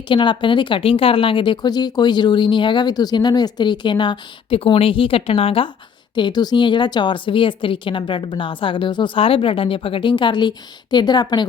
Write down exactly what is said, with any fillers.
ਤਰੀਕੇ ਨਾਲ ਆਪਾਂ ਇਹਨਾਂ ਦੀ ਕਟਿੰਗ ਕਰ ਲਾਂਗੇ। ਦੇਖੋ ਜੀ ਕੋਈ ਜ਼ਰੂਰੀ ਨਹੀਂ ਹੈਗਾ ਵੀ ਤੁਸੀਂ ਇਹਨਾਂ ਨੂੰ ਇਸ ਤਰੀਕੇ ਨਾਲ ਤਿਕੋਣੇ ਹੀ ਕੱਟਣਾ ਗਾ, ਤੇ ਤੁਸੀਂ ਇਹ ਜਿਹੜਾ ਚੌਰਸ ਵੀ ਇਸ ਤਰੀਕੇ ਨਾਲ ਬ੍ਰੈਡ ਬਣਾ ਸਕਦੇ ਹੋ। ਸੋ ਸਾਰੇ ਬ੍ਰੈਡਾਂ ਦੀ ਆਪਾਂ ਕਟਿੰਗ ਕਰ ਲਈ ਤੇ ਇੱਧਰ ਆਪਣੇ